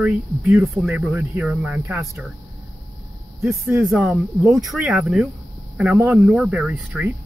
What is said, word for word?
Very beautiful neighborhood here in Lancaster. This is um, Low Tree Avenue, and I'm on Norbury Street.